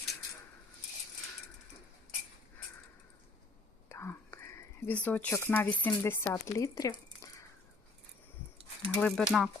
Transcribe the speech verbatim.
Так, візочок на вісімдесят літрів. Глибина